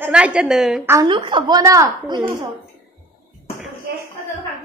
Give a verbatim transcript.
Nay chân nữa. À nước khập vốn à.